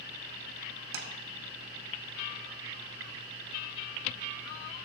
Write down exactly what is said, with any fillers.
(no speech)